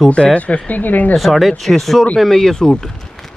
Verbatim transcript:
suit है, साढ़े छः सौ रुपये में ये सूट